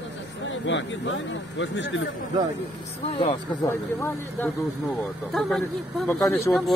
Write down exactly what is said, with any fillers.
Хватит, да? Возьмите телефон. Да, да, сказали. Вы должны. Там пока, одни, там пока ничего.